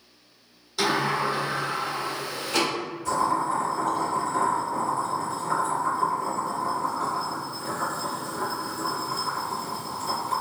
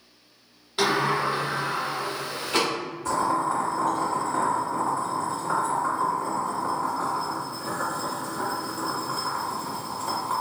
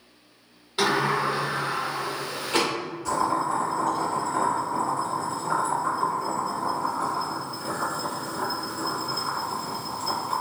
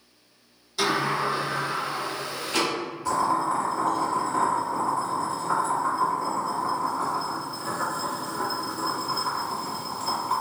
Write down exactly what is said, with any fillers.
(no speech)